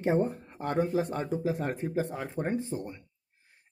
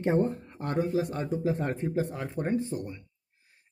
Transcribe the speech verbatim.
क्या हुआ, are one plus are two plus are three plus are four and so on.